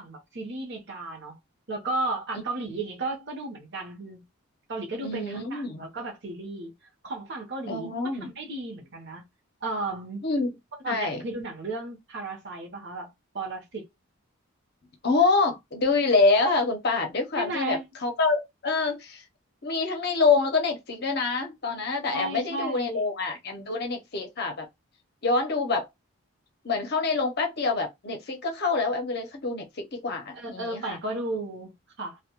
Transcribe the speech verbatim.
แบบซีรีส์อเมริกาเนาะแล้วก็อ่ะเกาหลีอย่างเงี้ยก็ก็ดูเหมือนกันคือเกาหลีก็ดูอืเป็นทั้งหนังแล้วก็มแบบซีรีส์ของฝั่งเกาหลีอ๋อก็ทำได้ดีเหมือนกันนะเอ่ออืมคุณหใช่ มอแอมเคยดูหนังเรื่อง Parasite ป่ะคะแบบปรสิตอ๋อดูอยู่แล้วค่ะคุณป่านด้วยคใช่ไหมวามที่แบบเขาก็เออมีทั้งในโรงแล้วก็เน็ตฟลิกด้วยนะตอนนั้นแต่แอใช่มไม่ได้ใช่ดูในโรงอ่ะแอมดูในเน็ตฟลิกค่ะแบบย้อนดูแบบเหมือนเข้าในโรงแป๊บเดียวแบบเน็ตฟลิกก็เข้าแล้วแอมก็เลยเข้าดูเน็ตฟลิกดีกว่าเอออย่างเออนี้ค่ะป่านก็ดูค่ะ